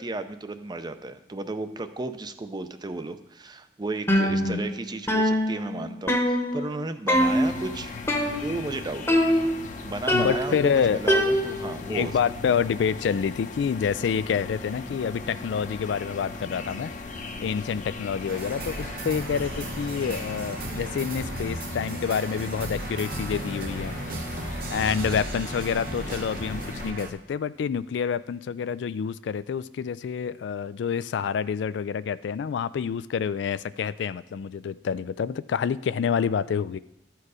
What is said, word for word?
ही आदमी तुरंत मर जाता है। तो मतलब वो प्रकोप जिसको बोलते थे वो लोग, वो एक इस तरह की चीज हो सकती है, मैं मानता हूँ, पर उन्होंने बनाया कुछ, वो मुझे डाउट है। बना बट फिर तो हाँ, एक बात पे और डिबेट चल रही थी कि जैसे ये कह रहे थे ना कि अभी टेक्नोलॉजी के बारे में बात कर रहा था मैं, एंशिएंट टेक्नोलॉजी वगैरह, तो उस पर ये कह रहे थे कि जैसे इनने स्पेस टाइम के बारे में भी बहुत एक्यूरेट चीज़ें दी हुई हैं, एंड वेपन्स वगैरह तो चलो अभी हम कुछ नहीं कह सकते, बट ये न्यूक्लियर वेपन्स वगैरह जो यूज़ करे थे उसके जैसे जो ये सहारा डेजर्ट वगैरह कहते हैं ना, वहाँ पे यूज़ करे हुए हैं ऐसा कहते हैं, मतलब मुझे तो इतना नहीं पता, मतलब खाली कहने वाली बातें हो गई।